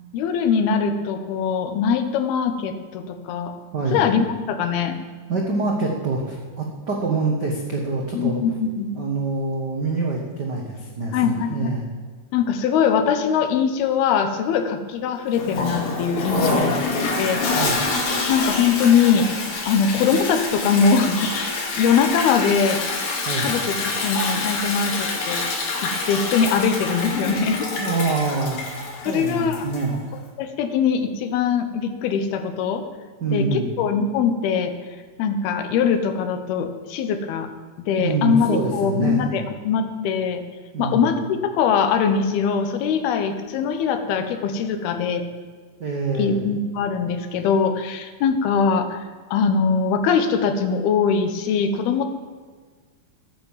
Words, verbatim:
夜になると、こう、ナイトマーケットとか、それあはい。りましたかね。ナイトマーケットあったと思うんですけど、ちょっうんうんうと、あん。の見には行ってないですね。はいはいはい。えなんかすごい私の印象は、すごい活気が溢れてるなっていう印象があって、なんか本当に、あの、子供たちとかも夜中までえ、はい。家族でそのナイトマーケット行って一緒に歩いてるんですよね。ああ、それが、そうなんですね。私的に一番びっくりしたことうで、結構日ん。本ってなんか夜とかだと静かで、あうん、んまりそうですよこうみんなでね。集まって、まあおうん。祭りとかはあるにしろ、それ以外普通の日だったら結構静かでっていう印象えがあるんですけど、なんか、あの、若い人たちも多いし、子供